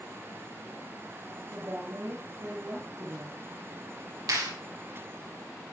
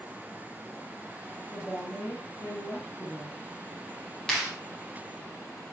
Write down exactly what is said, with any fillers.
The damage was not severe.